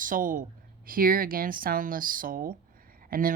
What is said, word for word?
Soul. Here again, Soundless Soul. And then